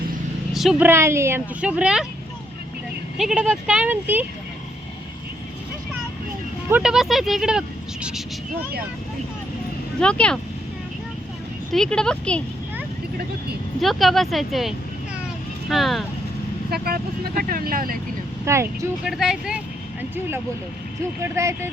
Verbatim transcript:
शुभ्रा आली आमची. शुभ्रा इकडे बघ काय म्हणती. कुठं बसायचं इकडे बघ. झोक्या तू इकडे बघ की. तिकडे बघ की झोका बसायचंय. हा सकाळपासून कटाण लावलाय तिनं. काय चिवकडे जायचंय आणि चिवला बोलव. चिवकडे जायचंय